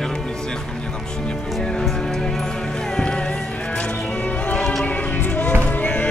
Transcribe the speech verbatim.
Nie rób nic, jak mnie tam przy nie było.